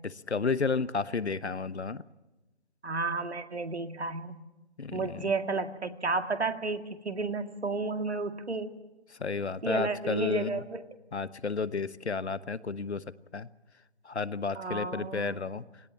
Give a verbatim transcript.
Discovery channel काफी देखा है मतलब, हाँ? हाँ हाँ, मैंने देखा है। हम्म, मुझे ऐसा लगता है क्या पता कहीं किसी दिन मैं सोऊं और मैं उठूं सही बात है। ये अलग आजकल ही जगह पे। आजकल जो देश के हालात हैं, कुछ भी हो सकता है। हर बात के लिए हाँ। प्रिपेयर रहो।